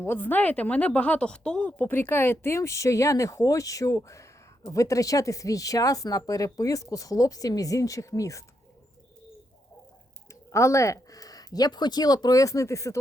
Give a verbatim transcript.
От знаєте, мене багато хто попрікає тим, що я не хочу витрачати свій час на переписку з хлопцями з інших міст. Але я б хотіла прояснити ситуацію.